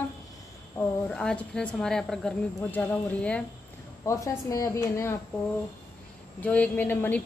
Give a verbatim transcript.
और आज फ्रेंड्स हमारे यहाँ पर गर्मी बहुत ज़्यादा हो रही है। और फ्रेंड्स मैं अभी है ना आपको जो एक मैंने मनी